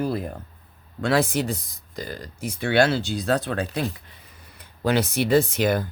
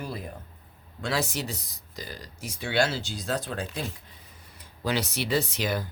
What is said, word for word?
Julia. When I see this, uh, these three energies, that's what I think. When I see this here,